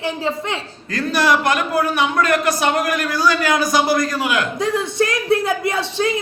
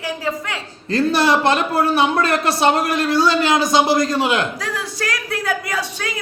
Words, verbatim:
in their faith. ഇന്ന് പലപ്പോഴും നമ്മുടെ ഒക്കെ സഭകളിൽ ഇത് തന്നെയാണ് സംഭവിക്കുന്നത്. This is the same thing that we are seeing